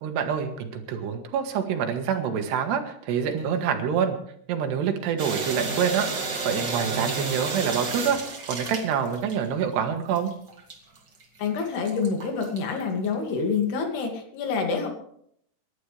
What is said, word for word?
Ôi bạn ơi, mình từng thử uống thuốc sau khi mà đánh răng vào buổi sáng á, thấy dễ nhớ hơn hẳn luôn. Nhưng mà nếu lịch thay đổi thì lại quên á. Vậy ngoài dán giấy nhớ hay là báo thức á, còn cái cách nào mà nhắc nhở nó hiệu quả hơn không? Bạn có thể dùng một cái vật nhỏ làm dấu hiệu liên kết nè, như là để hộp